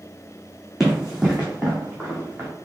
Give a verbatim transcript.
(no speech)